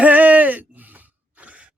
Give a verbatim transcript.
head.